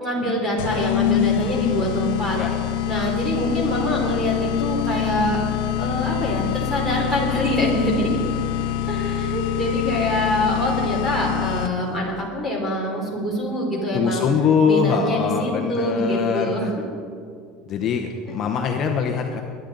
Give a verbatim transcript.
ngambil data ya, ngambil datanya di dua tempat. Nah, jadi mungkin mama ngelihat itu kayak uh, apa ya, tersadarkan kali ya. Jadi jadi kayak oh ternyata um, anak aku nih emang sungguh-sungguh gitu, emang Sungguh-sungguh, minatnya di heeh, situ gitu. bener. Jadi mama akhirnya melihat, Kak